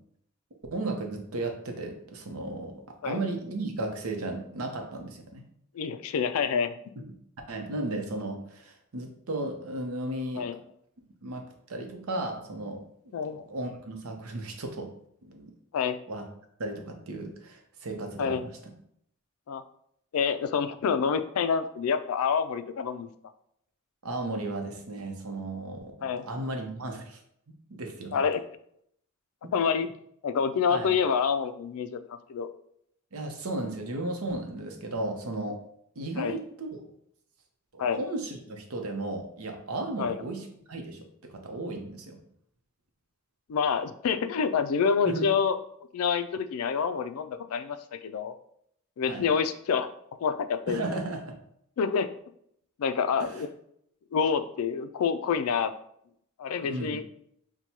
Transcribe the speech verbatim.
音楽ずっとやってて、その、ああんまはい。りいい学生じゃなかったんですよね。いいですね。はいはい。はい。なんで、その、ずっとうん飲みはい。まくったりとか、その、はい。音楽のサークルの人とはい。笑ったりとかっていう生活があはい。りましたね。あ、えーそんなの飲みたいなんですけど、やっぱ泡盛とか飲むんですか？青森はですね、その、はい。あんまり飲まないですよね。あれあんまり、なんか沖縄といえはい。ば青森のイメージだったんですけど。いや、そうなんですよ。自分もそうなんですけど、その、意はい。外と、はい。本州の人でも、いや、青はい。森美味しくないでしょって方多いんですよ。まあ、まあ自分も一応沖縄行った時に青森飲んだことありましたけど、別に美はい。味しくては思わなかったです。なんか、あ、う、うおーっていう、こ、濃いな。あれ別に、うん。